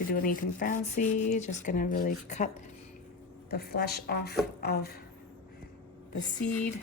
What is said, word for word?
to do anything fancy. Just gonna really cut the flesh off of the seed.